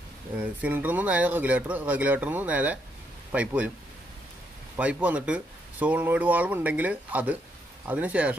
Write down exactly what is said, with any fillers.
സിലിണ്ടറിൽ നിന്ന് നേരെ റെഗുലേറ്റർ, റെഗുലേറ്ററിൽ നിന്ന് നേരെ പൈപ്പ് വരും. പൈപ്പ് വന്നിട്ട് സോളിനോയിഡ് വാൾവ് ഉണ്ടെങ്കിൽ അത്, അതിന് ശേഷം